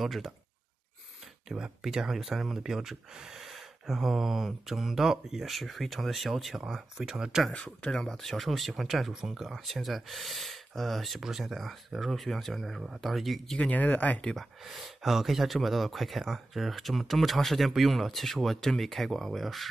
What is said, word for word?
标志的，对吧？杯架上有 三 M 的标志，然后整刀也是非常的小巧啊，非常的战术。这两把小时候喜欢战术风格啊，现在呃不是现在啊，小时候非常喜欢战术啊，当时一一个年代的爱，对吧？好，看一下这把刀的快开啊，这这么这么长时间不用了，其实我真没开过啊，我要试。